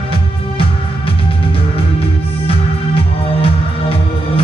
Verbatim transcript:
(no speech)